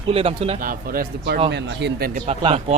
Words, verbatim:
พูดเลยดำทุนนะ Forest Department หินเป็นกระปักล่าง